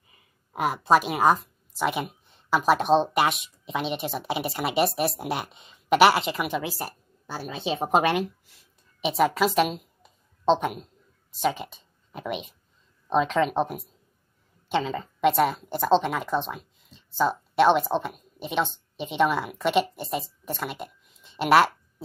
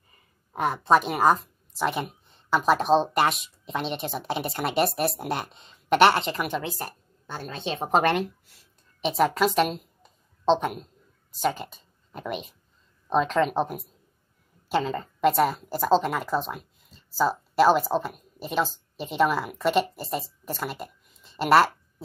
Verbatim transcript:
uh, plug in and off, so I can unplug the whole dash if I needed to, so I can disconnect this, this, and that. But that actually comes to a reset, rather than right here for programming. It's a constant open circuit, I believe, or current open. Can't remember, but it's a it's an open, not a closed one. So it always open. If you don't if you don't um, click it, it stays disconnected. And that